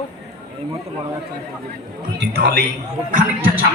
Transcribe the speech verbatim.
এই মতো বলা যাচ্ছে না।